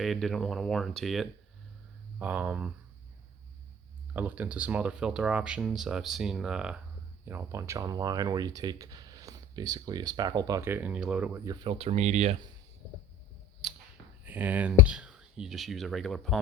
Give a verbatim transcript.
They didn't want to warranty it. Um, I looked into some other filter options. I've seen uh, you know, a bunch online where you take basically a spackle bucket and you load it with your filter media, and you just use a regular pump.